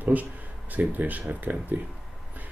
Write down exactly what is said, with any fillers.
szintén serkenti.